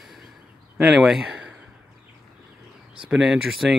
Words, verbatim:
Anyway, it's been an interesting